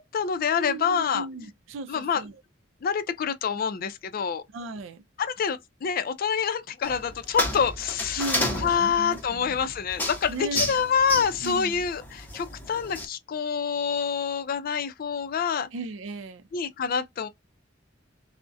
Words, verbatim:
たのであれうんば、うんうん。そうそまま、うそう。慣れてくると思うんですけど、はい。ある程度ね、大人になってからだとちょっと、そうですああ、と思いね。ますね。だからできれね。ば、うん。そういう極端な気候がない方がええええ。いいかなと